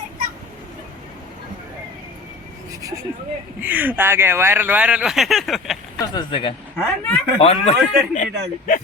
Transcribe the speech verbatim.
viral viral viral on